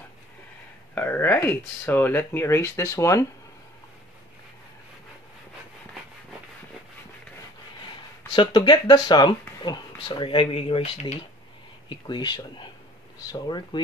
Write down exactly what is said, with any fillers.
Alright, so let me erase this one. So to get the sum, oh, sorry, I erased the equation. So our equation